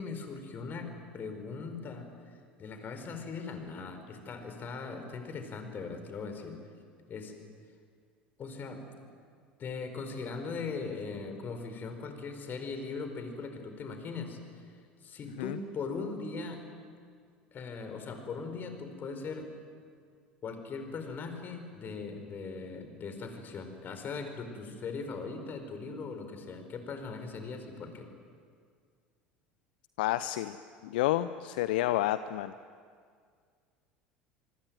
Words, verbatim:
Me surgió una pregunta de la cabeza así de la nada. Está, está, está interesante, ¿verdad? Te lo voy a decir. Es, o sea, te, considerando de, eh, como ficción cualquier serie, libro, película que tú te imagines, si tú Ujú. por un día, eh, o sea, por un día tú puedes ser cualquier personaje de, de, de esta ficción, ya sea de tu, tu serie favorita, de tu libro o lo que sea, ¿qué personaje serías y por qué? Fácil. Yo sería Batman.